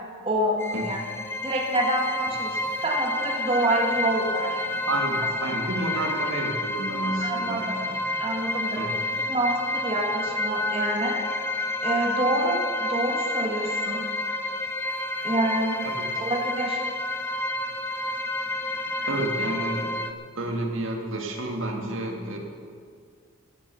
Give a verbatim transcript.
O yani direkt neden konuşuyorsun? Tanıdık dolaylı yol var. Aynen, aynen. Bir modern kafe yapıyorum ben aslında. Anladım, anladım da çok mantıklı bir yaklaşım yani. Ee, doğru, doğru söylüyorsun. Yani evet. Olabilir. Evet, yani öyle bir yaklaşım bence